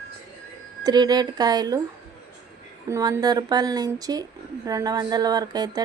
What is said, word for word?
three date కాయలు వంద రూపాయల నుంచి రెండు వందల వరకు అయితే